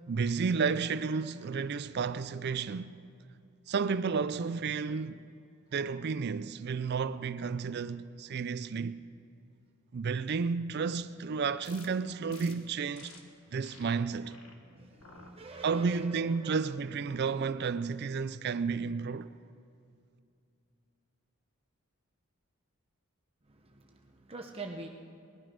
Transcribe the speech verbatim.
Busy life schedules reduce participation. Some people also feel their opinions will not be considered seriously. Building trust through action can slowly change this mindset. How do you think trust between government and citizens can be improved? Trust can be